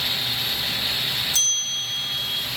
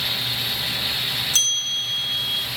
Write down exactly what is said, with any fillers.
(no speech)